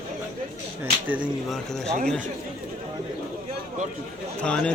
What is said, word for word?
Evet, dediğim gibi arkadaşlar yine tane